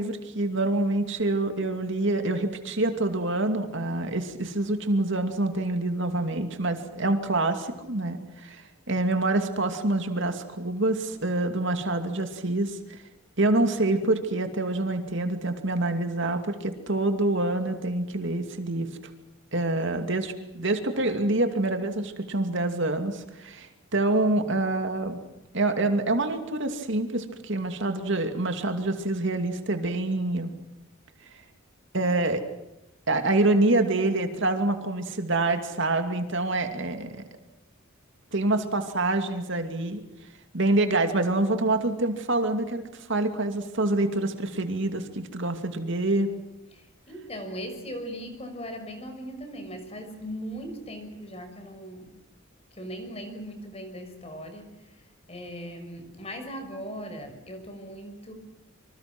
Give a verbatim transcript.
livro que normalmente eu, eu lia, eu repetia todo ano, ah, esses, esses últimos anos não tenho lido novamente, mas é um clássico, né? É Memórias Póstumas de Brás Cubas, uh, do Machado de Assis. Eu não sei porquê, até hoje eu não entendo, tento me analisar, porque todo ano eu tenho que ler esse livro. Uh, desde, desde que eu li a primeira vez, acho que eu tinha uns dez anos. Então, uh, é, é, é uma leitura simples, porque Machado de, Machado de Assis realista é bem... É, a, a ironia dele traz uma comicidade, sabe? Então, é... é tem umas passagens ali bem legais, mas eu não vou tomar todo o tempo falando, eu quero que tu fale quais as tuas leituras preferidas, o que que tu gosta de ler. Então, esse eu li quando eu era bem novinha também, mas faz muito tempo já que eu, não, que eu nem lembro muito bem da história. É, mas agora eu tô muito